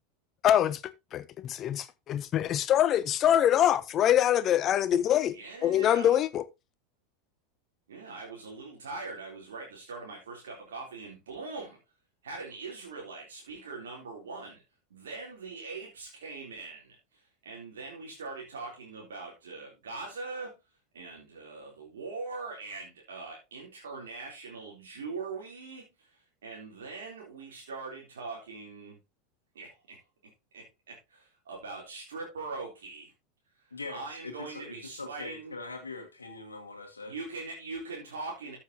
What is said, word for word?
Oh, it's big. It's it's it's it started it started off right out of the out of the gate. I mean, unbelievable. Yeah, I was a little tired. I was right at the start of my first cup of coffee, and boom, had an Israelite speaker number one. Then the apes came in, and then we started talking about uh, Gaza and uh, the war and uh, international Jewry, and then we started talking about stripperoki. Yeah, I am going to be citing. Can I have your opinion on what I said? You can you can talk in